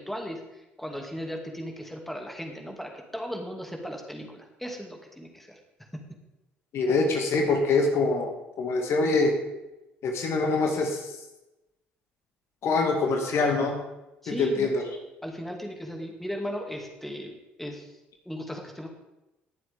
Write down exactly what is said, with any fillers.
intelectuales, cuando el cine de arte tiene que ser para la gente, ¿no? Para que todo el mundo sepa las películas. Eso es lo que tiene que ser. Y de hecho sí, porque es como, como decía, oye, el cine no nomás es algo comercial, ¿no? Sí, sí, te entiendo. Al final tiene que ser así. Mira, hermano, este es un gustazo que estemos